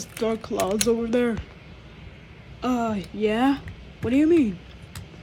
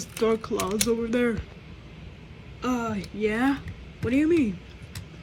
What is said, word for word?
Dark clouds over there. Uh, yeah? What do you mean?